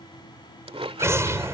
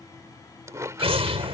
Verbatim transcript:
(no speech)